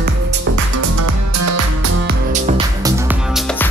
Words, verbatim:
(no speech)